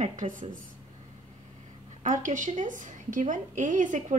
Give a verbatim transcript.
matrices. Our question is given A is equal